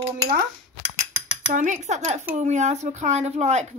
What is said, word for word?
formula. So I mix up that formula to a kind of like